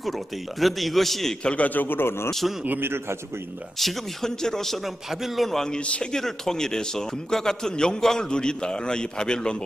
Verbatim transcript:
으로 돼 있다. 그런데 이것이 결과적으로는 무슨 의미를 가지고 있는가? 지금 현재로서는 바벨론 왕이 세계를 통일해서 금과 같은 영광을 누린다. 그러나 이 바벨론